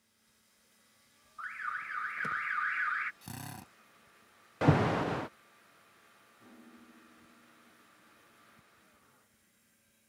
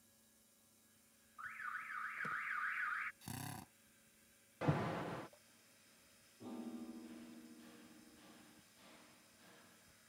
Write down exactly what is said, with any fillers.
(no speech)